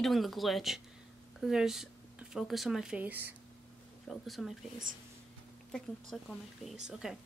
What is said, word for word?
doing a glitch because there's a focus on my face. Focus on my face. Freaking click on my face. Okay.